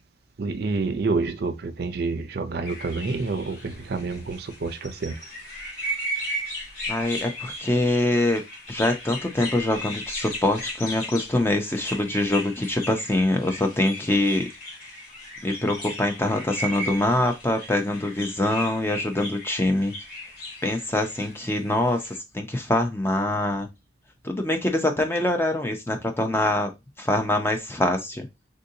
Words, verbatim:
E, e hoje, tu pretende jogar em outra lane ou, ou quer ficar mesmo como suporte pra C S? Aí é porque já é tanto tempo jogando de suporte que eu me acostumei a esse estilo de jogo que, tipo assim, eu só tenho que me preocupar em estar rotacionando o mapa, pegando visão e ajudando o time. Pensar assim que, nossa, você tem que farmar. Tudo bem que eles até melhoraram isso, né, pra tornar farmar mais fácil.